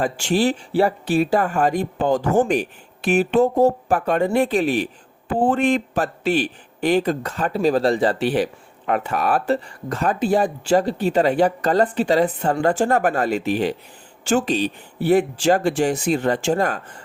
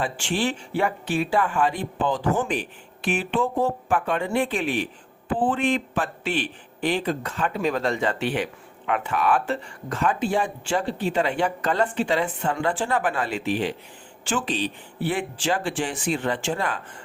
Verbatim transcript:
मच्छी या कीटाहारी पौधों में कीटों को पकड़ने के लिए पूरी पत्ती एक घट में बदल जाती है, अर्थात घट या जग की तरह या कलश की तरह संरचना बना लेती है। चूंकि ये जग जैसी रचना